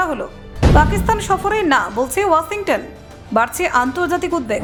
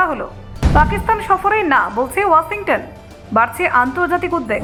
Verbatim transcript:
হলো পাকিস্তান সফরেই না বলছে ওয়াশিংটন, বাড়ছে আন্তর্জাতিক উদ্বেগ।